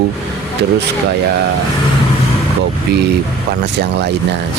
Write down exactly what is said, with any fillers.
terus kayak kopi panas yang lainnya.